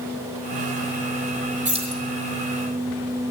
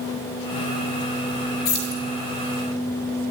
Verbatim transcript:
(no speech)